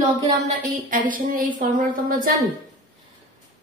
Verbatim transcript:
লগের আমরা এই অ্যাডিশনের এই ফর্মুলা তো আমরা জানি,